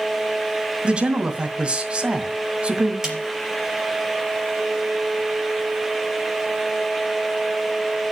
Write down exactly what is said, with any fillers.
The general effect was sad. Supreme.